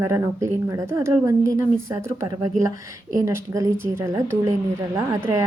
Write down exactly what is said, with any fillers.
ವಾರ ನಾವು ಕ್ಲೀನ್ ಮಾಡೋದು. ಅದರಲ್ಲಿ ಒಂದಿನ ಮಿಸ್ ಆದರೂ ಪರವಾಗಿಲ್ಲ, ಏನಷ್ಟು ಗಲೀಜು ಇರಲ್ಲ, ಧೂಳೇನಿರಲ್ಲ. ಆದರೆ